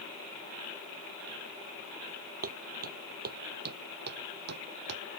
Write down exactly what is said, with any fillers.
(no speech)